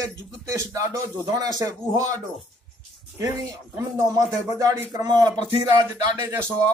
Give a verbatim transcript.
जुगतेश डाडो जोधोणे से बूहो आडो केवी कमंदो माथे बजाड़ी क्रमाल पृथ्वीराज डाडे जैसो